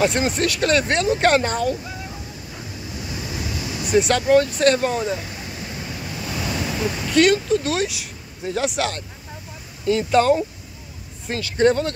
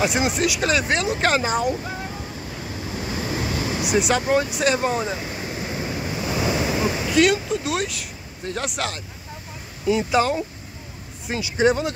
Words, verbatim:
Se não se inscrever no canal, vocês sabem pra onde vocês vão, né? Pro quinto dos, vocês já sabem. Então, se inscreva no canal.